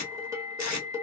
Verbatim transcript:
(no speech)